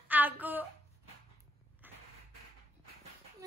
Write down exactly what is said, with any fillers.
Aku